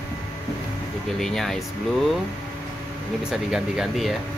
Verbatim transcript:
Dipilihnya Ice Blue. Ini bisa diganti-ganti ya.